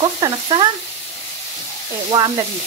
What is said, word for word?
الكفته نفسها وعامله بيها.